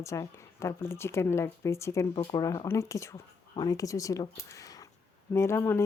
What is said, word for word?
যায়, তারপরে chicken leg piece, chicken pakora, অনেক কিছু অনেক কিছু ছিল। মেলা মানে